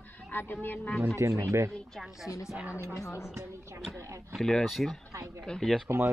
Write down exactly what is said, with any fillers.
No entienden, ve. Sí, les hablan en mejor. ¿Qué le iba a decir? Ella es como